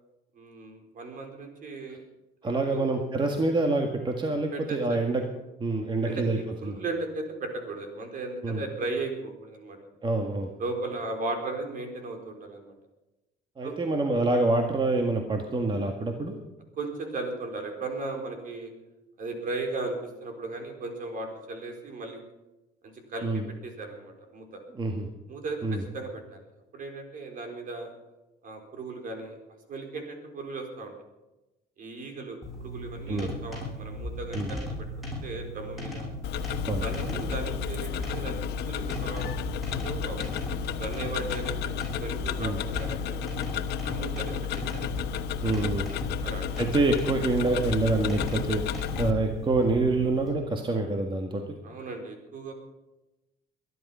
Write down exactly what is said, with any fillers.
హ్మ్. ఒక మంత్ నుంచి అలాగా మనం ఆహ్ టెర్రస్ మీద అలాగ పెట్టొచ్చా? లేకపోతే ఆ పెట్టొచ్చండి. ఎండకి హ్మ్. ఎండకి ఎండకి ఇదయిపోతుందా? ఫుల్ ఎండకైతే పెట్టకూడదు. అంతే ఎందుకంటే హ్మ్. డ్రై అయిపోకూడదనమాట. అవును. అవును. లోపల వాటర్ అనేది మెయింటైన్ అవుతూ ఉండాలనమాట. సో అయితే మనం అలాగా వాటర్ ఏమన్నా పడుతూ ఉండాలా అప్పుడప్పుడు? కొంచెం చల్లుతుండాలి. ఎప్పుడన్నా మనకి అది డ్రైగా అనిపిస్తున్నప్పుడు గాని, కొంచెం వాటర్ చల్లేసి మళ్ళీ మంచిగా కలిపి హ్మ్. పెట్టేసేయాలనమాట మూత. హుహు. మూత అయితే హ్మ్. ఖచ్చితంగా పెట్టాలి. అప్పుడేంటంటే దాని మీద ఆహ్, పురుగులు గాని, ఆ స్మెల్‌కేంటంటే పురుగులొస్తా ఉంటాయి. ఈ ఈగలు, పురుగులు ఇవన్నీ హ్మ్. వస్తా ఉంటాయి. మనం మూత గనుక హ్మ్. పెట్టకపోతే డ్రమ్ము మీద అవును. ఇవన్నీ దాని నుంచి ఏంటంటే దానికి స్మెల్ ఆహ్, సో, దాన్ని అవాయిడ్ చేయాలంటే స్మెల్ హ్మ్. రాకుండా ఉండాలంటే ఆ మూతనే పెట్టేసేయాలి. హ్మ్. అక్కడ అయితే ఎక్కువ ఎండ ఎండ గాని లేకపోతే ఆహ్, ఎక్కువ నీళ్ళున్నా గూడా కష్టమే కదా దాంతోటి? అవునండి. ఎక్కువగా